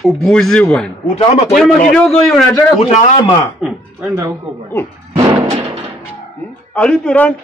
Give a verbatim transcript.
Upuzi bwana. Utaama kwa nyama kidogo hiyo unataka utaama. Kwenda huko bwana. Alipe rent